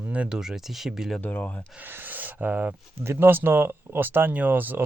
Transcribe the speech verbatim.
не дуже, ці ще біля дороги. Відносно останнього